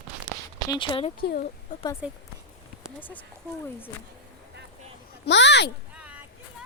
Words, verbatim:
Gente, olha aqui, eu, eu passei nessas coisas. Mãe!